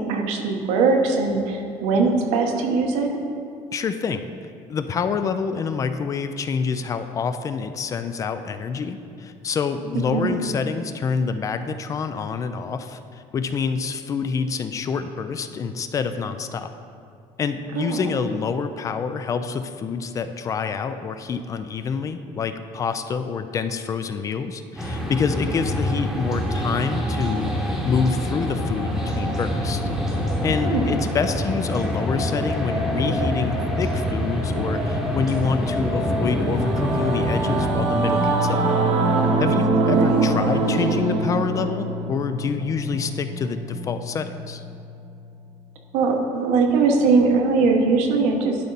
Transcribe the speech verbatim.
actually works and when it's best to use it? Sure thing. The power level in a microwave changes how often it sends out energy. So, lowering Mhm. settings turn the magnetron on and off, which means food heats in short bursts instead of nonstop. And using a Oh, lower power helps with foods that dry out or heat unevenly, like pasta or dense frozen meals, because it gives the heat more time to move through the food between bursts. And it's hmm. best to use a lower setting when reheating thick foods or when you want to avoid overcooking the edges while the middle heats up. Have you ever tried changing the power level, or do you usually stick to the default settings? Well, like I was saying earlier, usually I just